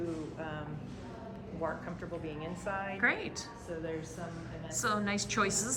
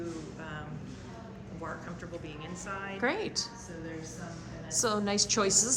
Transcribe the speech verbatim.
um, who are comfortable being inside. Great. So there's some events. So nice choices.